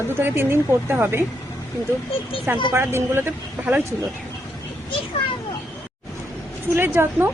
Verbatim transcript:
দু থেকে তিন দিন করতে হবে, কিন্তু শ্যাম্পু করার দিনগুলোতে ভালোই ছিল। চুলের যত্ন